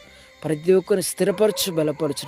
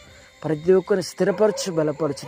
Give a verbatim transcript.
ప్రతి ఒక్కరిని స్థిరపరచు, బలపరచు.